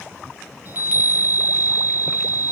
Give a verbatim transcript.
(no speech)